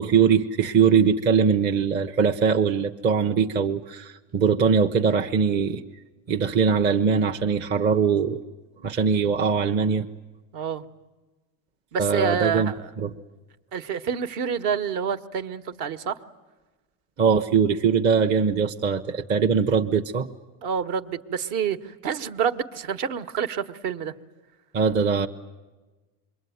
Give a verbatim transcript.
فيوري في فيوري بيتكلم ان الحلفاء واللي بتوع امريكا وبريطانيا وكده رايحين ي- يدخلين على الالمان عشان يحرروا، عشان يوقعوا المانيا. اه بس فده جامد آه، بصراحة. الف... فيلم فيوري ده اللي هو التاني اللي انت قلت عليه صح؟ اه فيوري فيوري ده جامد يا اسطى، ت- تقريبا براد بيت صح؟ اه براد بيت، بس ايه تحسش براد بيت كان شكله مختلف شويه في الفيلم ده. اه ده ده